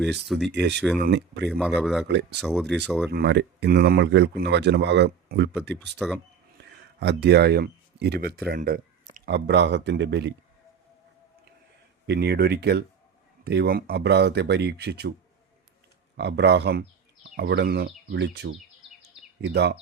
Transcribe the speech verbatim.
സ്തുതി യേശുവേ നന്ദി. പ്രിയ മാതാപിതാക്കളെ, സഹോദരി സഹോദരന്മാരെ, ഇന്ന് നമ്മൾ കേൾക്കുന്ന വചനഭാഗം ഉൽപ്പത്തി പുസ്തകം അധ്യായം ഇരുപത്തിരണ്ട്, അബ്രാഹത്തിൻ്റെ ബലി. പിന്നീടൊരിക്കൽ ദൈവം അബ്രാഹത്തെ പരീക്ഷിച്ചു. അബ്രാഹം അവിടുന്ന് വിളിച്ചു, ഇതാ